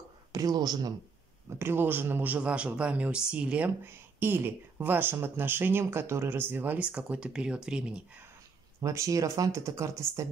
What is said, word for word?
приложенным, приложенным уже вашим, вами усилиям или вашим отношениям, которые развивались какой-то период времени. Вообще Иерофант – это карта стабильности.